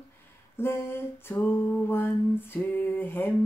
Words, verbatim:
little ones to him